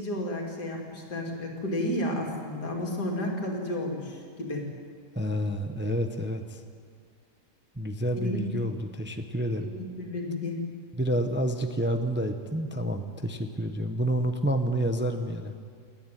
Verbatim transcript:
Kalıcı olarak şey yapmışlar e, kuleyi ya aslında ama sonra kalıcı olmuş gibi. Ha, evet evet. Güzel bir bilgi İlginç, oldu. Teşekkür ederim. ilginç bir bilgi. Biraz azıcık yardım da ettin. Tamam, teşekkür ediyorum. Bunu unutmam, bunu yazarım yani.